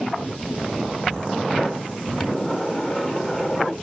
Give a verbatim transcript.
(no speech)